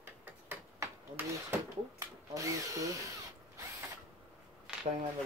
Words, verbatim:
Onde isso ficou? Onde isso tem